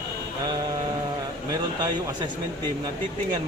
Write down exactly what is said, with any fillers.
uh, meron tayong assessment team na titingnan